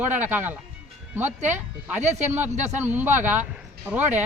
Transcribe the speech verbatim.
ಓಡಾಡೋಕ್ಕಾಗಲ್ಲ. ಮತ್ತು ಅದೇ ಸಿನಿಮಾ ದೇವಸ್ಥಾನ ಮುಂಭಾಗ ರೋಡೆ